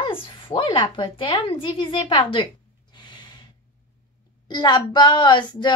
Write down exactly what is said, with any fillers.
fois l'apothéme divisé par deux. La base de